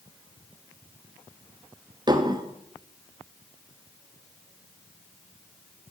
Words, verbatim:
(no speech)